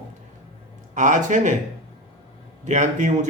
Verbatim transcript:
આ છે ને ધ્યાનથી હું